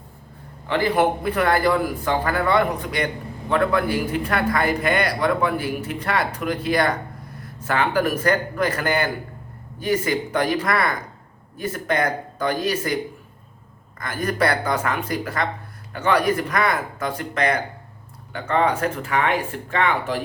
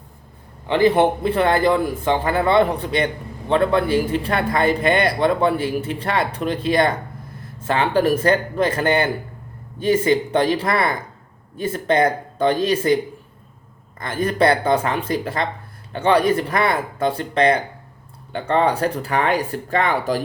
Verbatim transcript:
วันที่หกมิถุนายนสองพันห้าร้อยหกสิบเอ็ดวอลเลย์บอลหญิงทีมชาติไทยแพ้วอลเลย์บอลหญิงทีมชาติตุรกีสามต่อหนึ่งเซตด้วยคะแนนยี่สิบต่อยี่สิบห้า ยี่สิบแปดต่อยี่สิบอ่ายี่สิบแปดต่อสามสิบนะครับแล้วก็ยี่สิบห้าต่อสิบแปดแล้วก็เซตสุดท้ายสิบเก้าต่อ